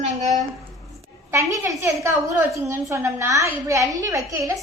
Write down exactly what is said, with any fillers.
தண்ணி தெளிச்சு எதுக்காக ஊற வச்சிங்கன்னு சொன்னோம்னா இப்படி அள்ளி வைக்கையில